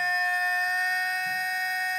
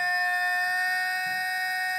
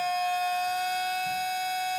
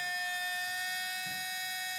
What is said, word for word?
(no speech)